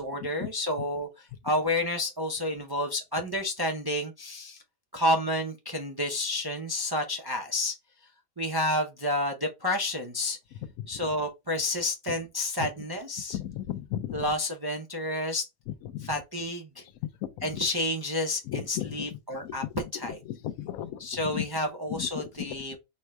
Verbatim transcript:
disorder. So, awareness also involves understanding common conditions such as we have the depressions, so persistent sadness, loss of interest, fatigue, and changes in sleep or appetite. So we have also the